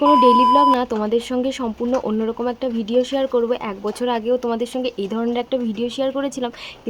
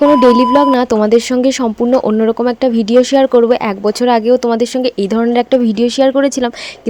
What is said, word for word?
কোনো daily blog না, তোমাদের সঙ্গে সম্পূর্ণ অন্যরকম একটা ভিডিও শেয়ার করব। এক বছর আগেও তোমাদের সঙ্গে এই ধরনের একটা ভিডিও শেয়ার করেছিলাম,